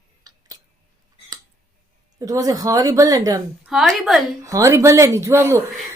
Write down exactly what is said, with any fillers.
It was a horrible and um, horrible horrible and ನಿಜವಾಗ್ಲೂ